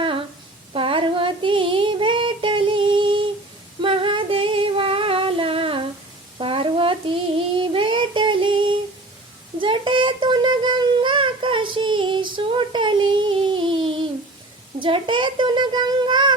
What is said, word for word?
पार्वती भेटली, महादेवाला पार्वती भेटली, जटेतून गंगा कशी सुटली, जटेतून गंगा